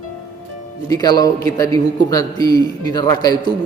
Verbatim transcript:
Jadi kalau kita dihukum nanti di neraka itu